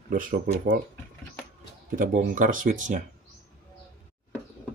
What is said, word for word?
dua ratus dua puluh volt. Kita bongkar switchnya.